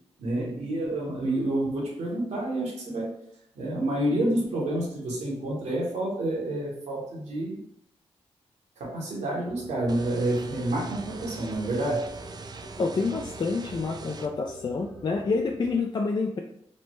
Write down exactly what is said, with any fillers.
né? E eu, eu vou te perguntar, e acho que você vai. É, a maioria dos problemas que você encontra é falta, é, é falta de capacidade dos caras, né? É, é má contratação, não é verdade? Então, tem bastante má contratação, né? E aí depende do tamanho da empresa.